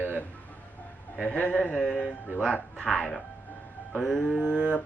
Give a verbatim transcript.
เดินเฮ้ๆหรือว่าถ่ายแบบปึ๊บ